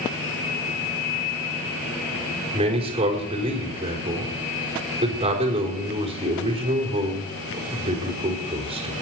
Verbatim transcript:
Many scholars believe, therefore, that Babylon was the original home of the biblical ghost.